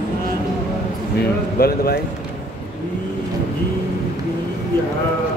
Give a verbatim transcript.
Hmm, boleh tuh, Bay?